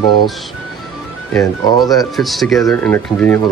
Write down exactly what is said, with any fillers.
balls, and all that fits together in a convenient little